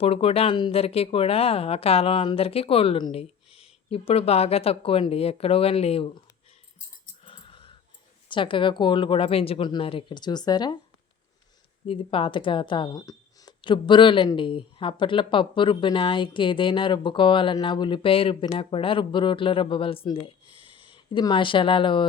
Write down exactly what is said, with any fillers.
అప్పుడు కూడా అందరికీ కూడా ఆ కాలం అందరికీ కోళ్ళు ఉండేవి. ఇప్పుడు బాగా తక్కువ అండి, ఎక్కడో కానీ లేవు. చక్కగా కోళ్ళు కూడా పెంచుకుంటున్నారు ఇక్కడ చూసారా. ఇది పాతకాలం రుబ్బురోలండి. అప్పట్లో పప్పు రుబ్బినా ఏదైనా రుబ్బుకోవాలన్నా ఉల్లిపాయ రుబ్బినా కూడా రుబ్బు రోట్లో రుబ్బవలసిందే. ఇది మసాలాలు